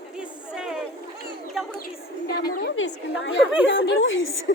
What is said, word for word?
Biz e, yavru biz. Yavru biz. Yavru biz.